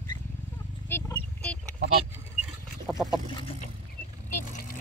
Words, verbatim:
Pop, pop. Pop, pop, pop.